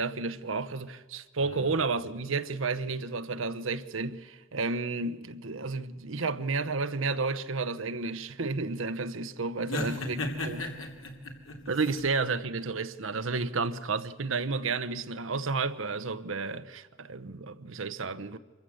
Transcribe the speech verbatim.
sehr viele Sprachen. Also vor Corona war es, wie es jetzt ist, weiß ich nicht, das war zwanzig sechzehn. Ähm, also ich habe mehr, teilweise mehr Deutsch gehört als Englisch in, in San Francisco, weil es einfach wirklich, weil es wirklich sehr, sehr viele Touristen hat. Also wirklich ganz krass. Ich bin da immer gerne ein bisschen außerhalb, also äh, wie soll ich sagen,